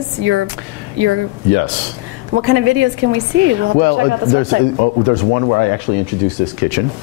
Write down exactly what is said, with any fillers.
Your, your yes. What kind of videos can we see? We'll have well, to check out this uh, there's, uh, there's one where I actually introduce this kitchen.